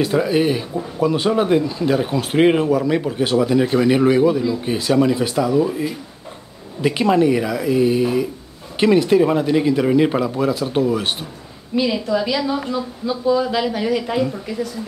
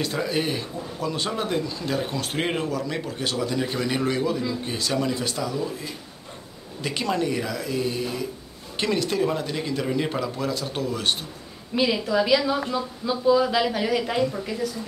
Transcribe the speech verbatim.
Eh, cuando se habla de, de reconstruir Guarmey, porque eso va a tener que venir luego de lo que se ha manifestado, eh, ¿de qué manera, eh, qué ministerios van a tener que intervenir para poder hacer todo esto? Mire, todavía no, no, no puedo darles mayores detalles porque ese es un